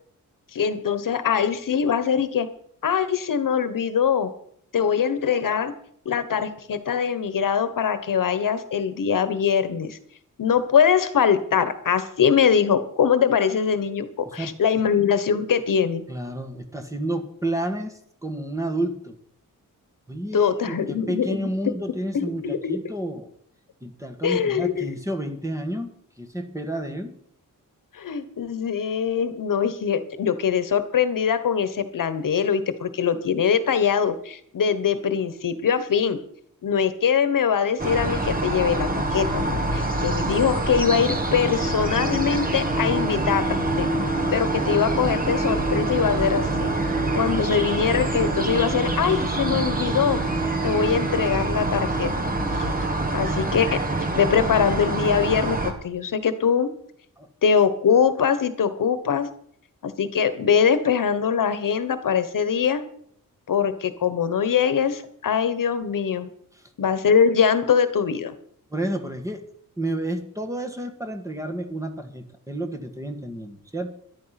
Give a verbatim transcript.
Y entonces ahí sí va a ser y que, ay, se me olvidó, te voy a entregar la tarjeta de emigrado para que vayas el día viernes. No puedes faltar, así me dijo. ¿Cómo te parece ese niño? O sea, la imaginación que tiene. Claro, está haciendo planes como un adulto. Oye, Total. qué pequeño mundo tiene ese muchachito. Y tal como tenga quince o veinte años, ¿qué se espera de él? Sí, no, y yo quedé sorprendida con ese plan de él, ¿oíste? Porque lo tiene detallado desde principio a fin. No es que me va a decir a mí que te lleve la maqueta. Él dijo que iba a ir personalmente a invitarte, pero que te iba a coger de sorpresa y iba a ser así. Cuando se viniera, que entonces iba a ser, ay, se me olvidó, te voy a entregar la tarjeta. Así que ve preparando el día viernes, porque yo sé que tú te ocupas y te ocupas, así que ve despejando la agenda para ese día, porque como no llegues, ay Dios mío, va a ser el llanto de tu vida. Por eso, por que me, es, todo eso es para entregarme una tarjeta, es lo que te estoy entendiendo, ¿cierto?